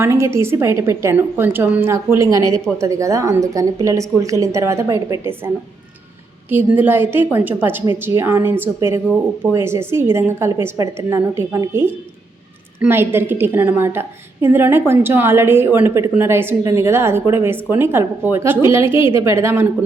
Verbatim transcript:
మార్నింగే తీసి బయట పెట్టాను, కొంచెం కూలింగ్ అనేది పోతుంది కదా, అందుకని పిల్లలు స్కూల్కి వెళ్ళిన తర్వాత బయట పెట్టేశాను. ఇందులో అయితే కొంచెం పచ్చిమిర్చి, ఆనియన్స్, పెరుగు, ఉప్పు వేసేసి ఈ విధంగా కలిపేసి పెడుతున్నాను టిఫిన్కి. మా ఇద్దరికి టిఫిన్ అనమాట. ఇందులోనే కొంచెం ఆల్రెడీ వండి పెట్టుకున్న రైస్ ఉంటుంది కదా, అది కూడా వేసుకొని కలుపుకోవచ్చు. పిల్లలకే ఇదే పెడదాం అనుకున్నాను.